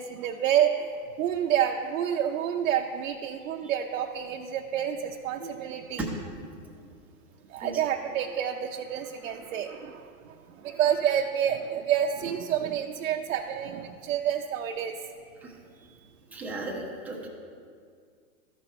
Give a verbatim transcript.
in the way whom they are who, whom they are meeting, whom they are talking. It is their parents' responsibility. They have to take care of the children, we can say. Because we are, we, we are seeing so many incidents happening with children nowadays. Yeah.